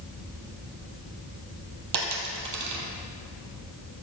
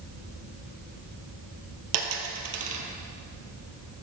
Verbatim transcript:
(no speech)